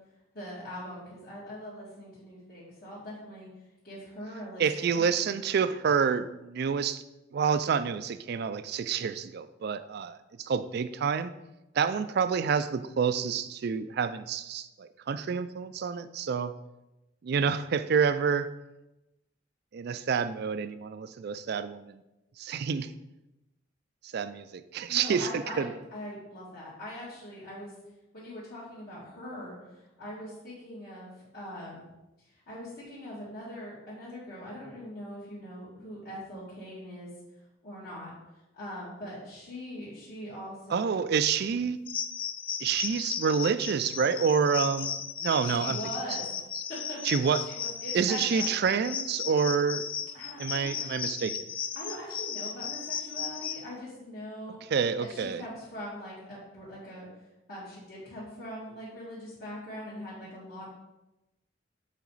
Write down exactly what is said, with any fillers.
the album because I, I love listening to new things. So I'll definitely give her a If you listen. listen to her newest, well, it's not newest, it came out like six years ago, but uh, it's called Big Time. That one probably has the closest to having s- like country influence on it. So, you know, if you're ever in a sad mood and you want to listen to a sad woman sing sad music, No, she's a I good I one. I love that. I actually I was when you were talking about her, I was thinking of um I was thinking of another another girl. I don't even know if you know who Ethel Cain is or not. Um, but she she Oh, also is she? She's religious, right? Or um, no, no, she I'm thinking of someone was. else. She She what? was it Isn't had she a trans or I am I I am I mistaken? I don't actually know about her sexuality. I just know Okay, that she okay. comes from like a br- like a um she did come from like religious background and had like a lot